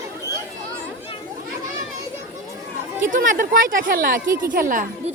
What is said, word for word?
কি তোমাদের কয়টা খেলা, কি কি খেলা?